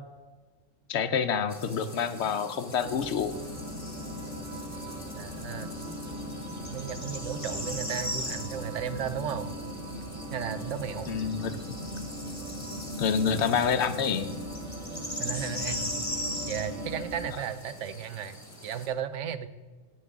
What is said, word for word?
Trái cây nào từng được mang vào không gian vũ trụ? À, bên nhập những vũ trụ để người ta du hành cho người ta đem lên đúng không? Hay là đó mẹo? Ừ, người, người người ta mang lên ăn đấy. Vậy chắc chắn cái trái này phải là trái tiện ăn rồi. Vậy ông cho tôi đáp án đi.